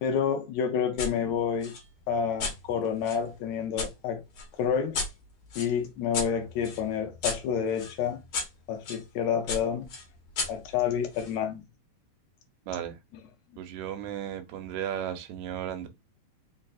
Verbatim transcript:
pero yo creo que me voy a coronar teniendo a Cruyff y me voy aquí a poner a su derecha, a su izquierda, perdón, a Xavi Hernández. Vale, pues yo me pondré al señor And